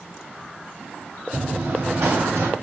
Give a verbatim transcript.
(no speech)